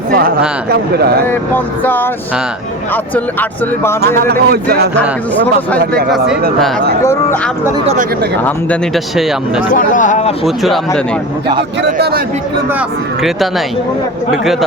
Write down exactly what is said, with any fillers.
হ্যাঁ পঞ্চাশ হ্যাঁ আটচল্লিশ আটচল্লিশ গরুর আমদানিটা দেখেন আমদানিটা সেই আমদানি প্রচুর আমদানি ক্রেতা নাই বিক্রেতা আছে ক্রেতা নাই বিক্রেতা